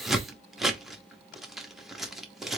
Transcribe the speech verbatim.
(no speech)